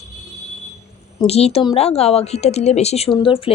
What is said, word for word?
ঘি তোমরা গাওয়া ঘিটা দিলে বেশি সুন্দর ফ্লেভার